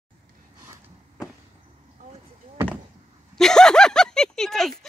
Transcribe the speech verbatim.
Oh, it's adorable. He does.